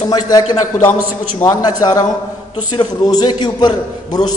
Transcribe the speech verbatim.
समझता है कि मैं खुदा मुझसे कुछ मांगना चाह रहा हूँ तो सिर्फ रोज़े के ऊपर भरोसा